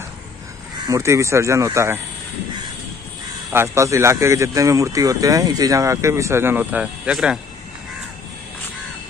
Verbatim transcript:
मूर्ति विसर्जन होता है। आसपास इलाके के जितने भी मूर्ति होते हैं इसी जगह के विसर्जन होता है। देख रहे हैं।